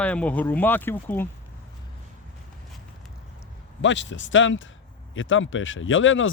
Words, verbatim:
Маємо гору Маківку. Бачите, стенд. І там пише: Ялина